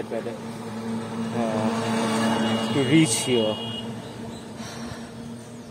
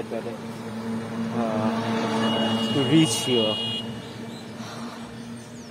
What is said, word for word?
uh, to reach here.